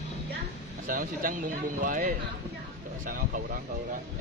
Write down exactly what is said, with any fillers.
Asal si Cang bung-bung wae. Sana ka urang ka urang.